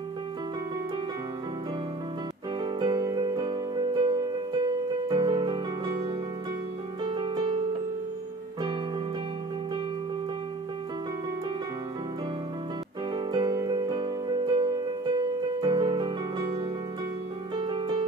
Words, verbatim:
(no speech)